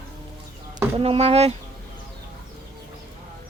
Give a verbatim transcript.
คนลงมาเฮ้ย